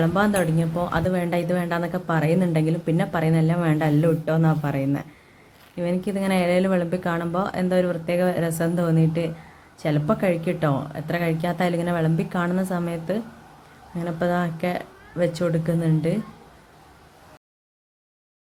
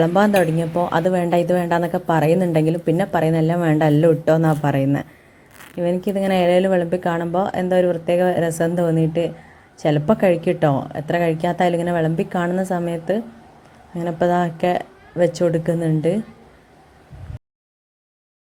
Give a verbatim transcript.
വിളമ്പാൻ തുടങ്ങിയപ്പോൾ അത് വേണ്ട ഇത് വേണ്ട എന്നൊക്കെ പറയുന്നുണ്ടെങ്കിലും പിന്നെ പറയുന്നതെല്ലാം വേണ്ട എല്ലാം ഇട്ടോ എന്നാണ് പറയുന്നത്. ഇവനിക്കിതിങ്ങനെ ഇലയിൽ വിളമ്പി കാണുമ്പോൾ എന്തോ ഒരു പ്രത്യേക രസം തോന്നിയിട്ട് ചിലപ്പോൾ കഴിക്കിട്ടോ, എത്ര കഴിക്കാത്തായാലും ഇങ്ങനെ വിളമ്പി കാണുന്ന സമയത്ത് അങ്ങനെ ഇപ്പോൾ ഇതൊക്കെ വെച്ച് കൊടുക്കുന്നുണ്ട്.